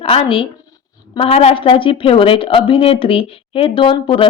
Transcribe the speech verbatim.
आणि महाराष्ट्राची फेवरेट अभिनेत्री हे दोन पुरस्कार